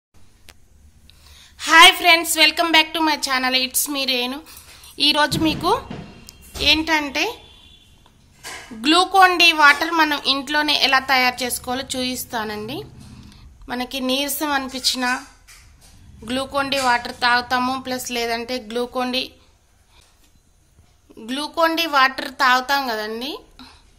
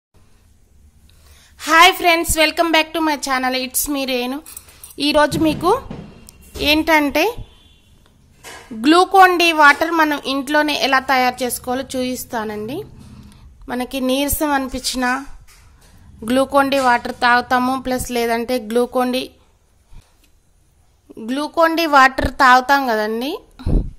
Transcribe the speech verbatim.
Hi friends, welcome back to my channel. It's me Renu. ఈరోజు మీకు ఏంటంటే గ్లూకోన్ డి వాటర్ మనం ఇంట్లోనే ఎలా తయారు చేసుకోవాలో చూపిస్తానండి. మనకి నీరసం అనిపించిన గ్లూకోన్ డి వాటర్ తాగుతాము, ప్లస్ లేదంటే Glucon D Glucon D water తాగుతాం కదండి.